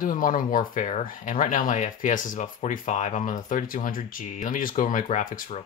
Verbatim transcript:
doing Modern Warfare, and right now my F P S is about forty-five. I'm on the thirty-two hundred G. Let me just go over my graphics real